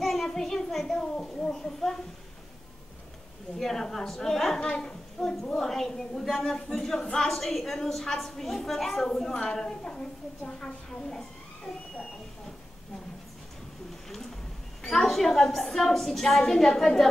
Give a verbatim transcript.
نفشين فده وخفة يا رغاش رغاش وده نفجر غاش أي إنه شحات في جفة سوونه عرب خاشي غبسة وسجادة نفدا